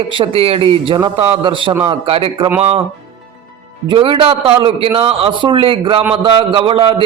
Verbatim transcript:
ಅಧ್ಯಕ್ಷತೆಯಡಿ ಜನತಾ ದರ್ಶನ ಕಾರ್ಯಕ್ರಮ ಜೋಯಿಡಾ ತಾಲೂಕಿನ ಅಸುಳ್ಳಿ ಗ್ರಾಮದ ಗವಳ